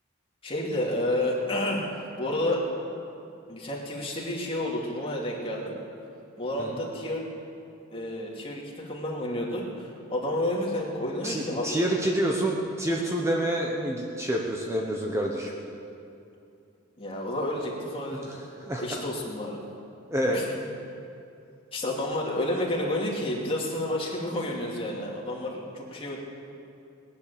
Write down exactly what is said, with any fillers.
Şey bir de eee, bu arada geçen Twitch'te bir şey oldu. Turnuvaya denk geldim. Hı. Valorant'ta tier, eee tier iki takımdan oynuyordu. Adam oynamıyorken oynamıyorken Ti- Tier iki adamlar diyorsun, Tier iki demeye mi şey yapıyorsun, emriyorsun kardeşim? ya o da ölecekti sonra dedim eşit olsun bari. E, İşte adamlar öyle mekanik oynuyor ki biz aslında başka bir oyun oynuyoruz yani. Adamlar çok şey